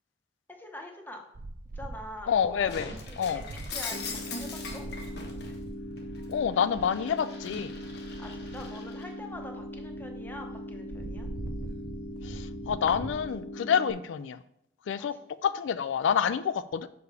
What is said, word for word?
혜진아, 혜진아. 있잖아. 어, 왜, 왜? 혹시 어. 엠비티아이 다 해봤어? 어, 나는 많이 해봤지. 아, 진짜? 너는 할 때마다 바뀌는 편이야? 안 바뀌는 편이야? 아, 나는 그대로인 편이야. 아, 계속 진- 똑같은 게 나와. 난 아닌 것 같거든?